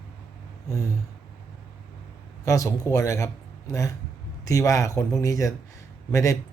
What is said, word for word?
เออก็สมควรนะครับนะที่ว่าคนพวกนี้จะไม่ได้